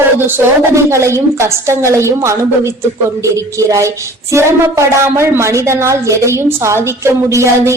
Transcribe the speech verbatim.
இப்போது சோதனைகளையும் கஷ்டங்களையும் அனுபவித்துக் கொண்டிருக்கிறாய். சிரமப்படாமல் மனிதனால் எதையும் சாதிக்க முடியாது